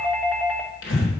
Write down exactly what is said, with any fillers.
(no speech)